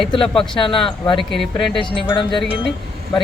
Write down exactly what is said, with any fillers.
రైతుల పక్షాన వారికి రిప్రజెంటేషన్ ఇవ్వడం జరిగింది. మరి